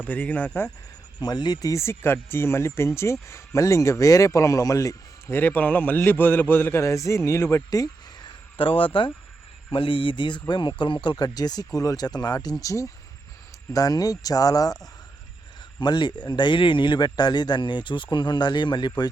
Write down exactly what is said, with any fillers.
పెరిగినాక మళ్ళీ తీసి కట్ తీ మళ్ళీ పెంచి మళ్ళీ ఇంకా వేరే పొలంలో మళ్ళీ వేరే పొలంలో మళ్ళీ బోదెలు బోదెలుగా వేసి నీళ్ళు బట్టి తర్వాత మళ్ళీ ఈ తీసుకుపోయి ముక్కలు ముక్కలు కట్ చేసి కూలోళ్ళ చేత నాటించి దాన్ని చాలా మళ్ళీ డైలీ నీళ్ళు పెట్టాలి, దాన్ని చూసుకుంటూ ఉండాలి, మళ్ళీ పోయి